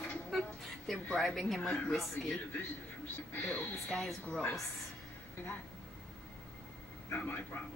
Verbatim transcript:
They're bribing him with whiskey. Ew, this guy is gross. Not my problem.